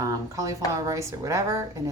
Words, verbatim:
um, cauliflower rice or whatever, and